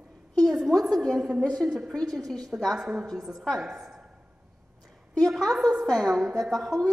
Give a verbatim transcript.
He is once again commissioned to preach and teach the gospel of Jesus Christ. The apostles found that the Holy